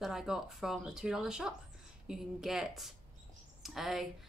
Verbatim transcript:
that I got from the two dollar shop. You can get a